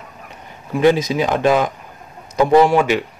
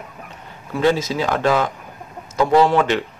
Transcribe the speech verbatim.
Kemudian di sini ada tombol mode.